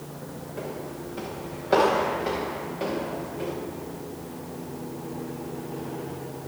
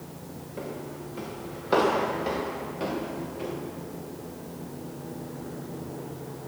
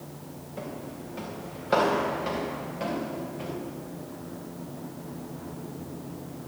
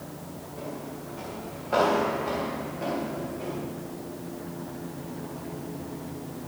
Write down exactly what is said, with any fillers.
(no speech)